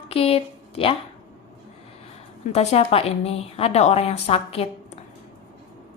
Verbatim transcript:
sakit ya. Entah siapa ini, ada orang yang sakit.